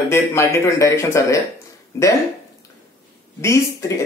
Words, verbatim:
their magnitude and directions are there. Then these three